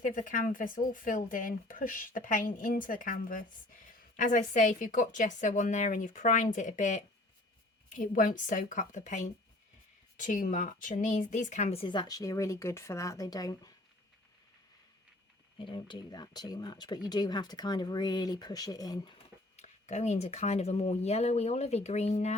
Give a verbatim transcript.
of the canvas all filled in, push the paint into the canvas. As I say, if you've got gesso on there and you've primed it a bit, it won't soak up the paint too much. And these these canvases actually are really good for that. They don't they don't do that too much, but you do have to kind of really push it in. Going into kind of a more yellowy olivey green now.